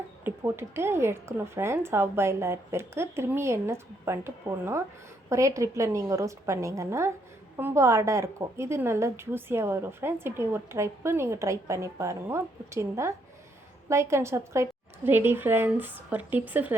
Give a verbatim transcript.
இப்படி போட்டுட்டு எடுக்கணும் ஃப்ரெண்ட்ஸ். ஹாஃப் பாயில் ஆகிருக்கு. திரும்பி எண்ணெய் சூட் பண்ணிட்டு போடணும். ஒரே ட்ரிப்பில் நீங்கள் ரோஸ்ட் பண்ணிங்கன்னா ரொம்ப ஹார்டாக இருக்கும். இது நல்லா ஜூஸியாக வரும் ஃப்ரெண்ட்ஸ். இப்படி ஒரு ட்ரைப்பு நீங்கள் ட்ரை பண்ணி பாருங்கள். பிடிச்சிருந்தா like and subscribe. Ready friends. ஒரு டிப்ஸு